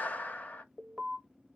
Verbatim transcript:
(no speech)